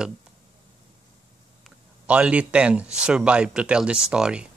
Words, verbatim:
Only ten survived to tell this story.